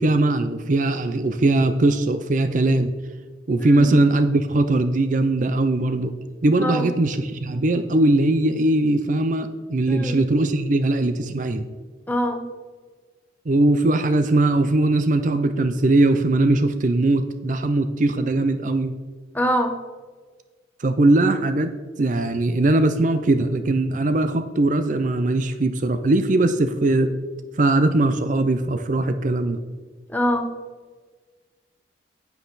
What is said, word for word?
فيها معنى وفيها وفيها قصة وفيها كلام. وفي مثلا قلبي في خطر، دي جامدة أوي برضه. دي برضه حاجات اه. مش الشعبية الأوي اللي هي إيه، فاهمة؟ من اللي مش اللي امم. ترقصي عليها، لا اللي تسمعيها. اه. وفي حاجة اسمها، وفي أغنية اسمها أنت حبك تمثيلية، وفي منامي شفت الموت، ده حمو الطيخة، ده جامد أوي. اه. فكلها حاجات يعني اللي أنا بسمعه كده. لكن أنا بقى خبط ورزق ما- ماليش فيه بصراحة، ليه فيه بس في في قعدات مع صحابي، في أفراح، الكلام ده. اه.